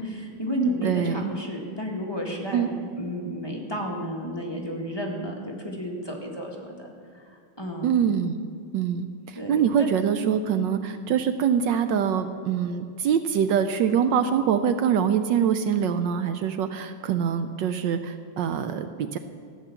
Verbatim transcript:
因为努力的尝对。试，但如果实在，嗯。嗯，没到呢，那也就认了，就出去走一走什么的。嗯。嗯，嗯，那你对，会但觉得说可能就是更加地，嗯，积极地去拥抱生活会更容易进入心流呢？还是说可能就是，呃，比较